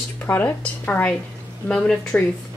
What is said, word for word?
product. All right, moment of truth.